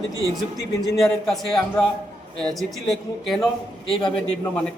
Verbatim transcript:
যদি এক্সিকিউটিভ ইঞ্জিনিয়ারের কাছে আমরা চিঠি লিখব কেন এইভাবে নিম্নমানের